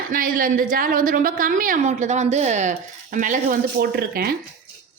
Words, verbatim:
நான் இதில் இந்த ஜாரில் வந்து ரொம்ப கம்மி அமௌண்ட்டில் தான் வந்து மிளகு வந்து போட்டிருக்கேன்.